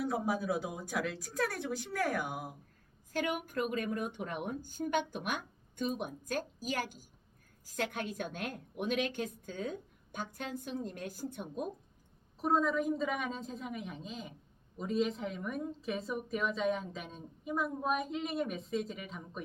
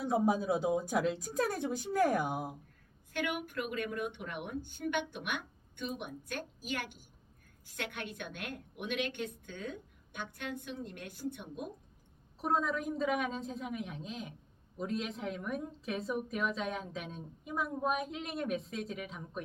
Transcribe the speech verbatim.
것만으로도 저를 칭찬해주고 싶네요. 새로운 프로그램으로 돌아온 신박동화 두 번째 이야기. 시작하기 전에 오늘의 게스트 박찬숙님의 신청곡 코로나로 힘들어하는 세상을 향해 우리의 삶은 계속 되어져야 한다는 희망과 힐링의 메시지를 담고